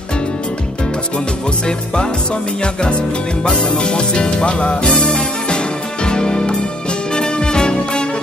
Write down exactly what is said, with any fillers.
Mas quando você passa, minha graça, tudo embaça, não consigo falar.